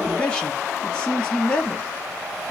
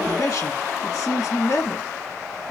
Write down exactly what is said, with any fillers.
It seems he never